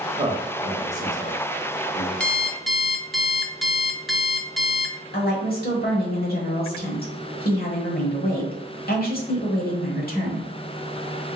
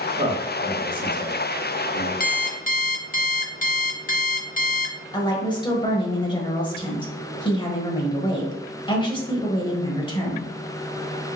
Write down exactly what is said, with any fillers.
A light was still burning in the general's tent, he having remained awake, anxiously awaiting my return.